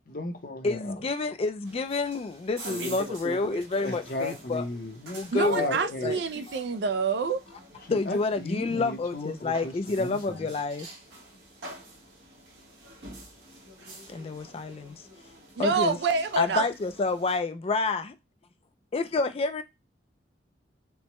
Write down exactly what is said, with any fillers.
Don't call her It's out. given. It's given. This I is mean, not it real. It's very much fake, but we'll go. No one asked it. me anything though. So, Joanna, do you love Otis? Like, is he the love of your life? And there was silence. No, Otis, wait, hold advise up. yourself. Why, bruh? If you're hearing